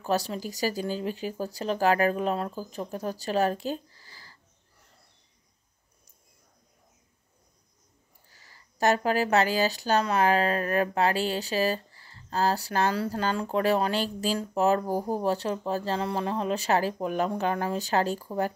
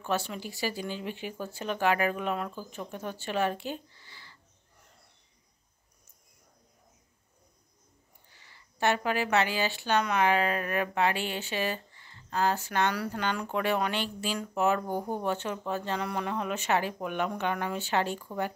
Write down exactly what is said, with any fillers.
কসমেটিক্সের জিনিস বিক্রি করছিল, গার্ডারগুলো আমার খুব চোখে ধরছিল আর কি। তারপরে বাড়ি আসলাম, আর বাড়ি এসে স্নান ধান করে অনেক দিন পর, বহু বছর পর যেন মনে হলো শাড়ি পরলাম, কারণ আমি শাড়ি খুব একটা